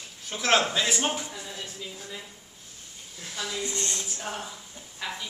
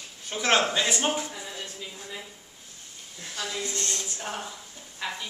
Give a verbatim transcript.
شكرا. ما اسمك؟ أنا اسمي هناء. أنا عافية.